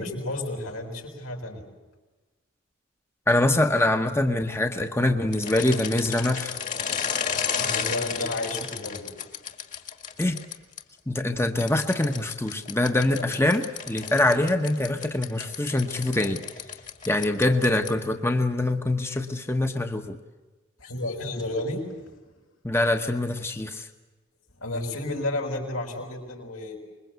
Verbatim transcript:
مش بتبوظ الحاجات دي، شفت حاجة تانية. انا مثلا انا عامه من الحاجات الايكونيك بالنسبه لي ذا ميز رانر. ميز رانر ده انا عايز اشوفه بجد. ايه؟ انت انت انت يا بختك انك ما شفتوش. ده ده من الافلام اللي يتقال عليها ان انت يا بختك انك ما شفتوش عشان تشوفه تاني. يعني بجد انا كنت بتمنى ان انا ما كنتش شفت الفيلم ده عشان اشوفه. حلو أوي كده الدرجة دي. لا لا، الفيلم ده فشيخ. انا الفيلم اللي انا بجد بعشقه جدا